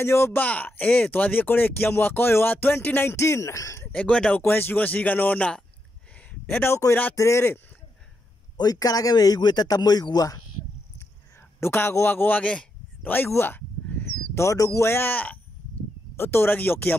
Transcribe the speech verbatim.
nyumba eh twathie kurikia mwaka uyu wa twenty nineteen egwenda ukuhe ciugo cigana ona ndenda ukwira atiriri uikarage wiiguite ta muigua ndukagwagwage ndwaigua tondu guoya uturagio kia